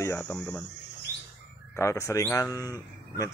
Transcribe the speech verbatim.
Ya teman-teman, kalau keseringan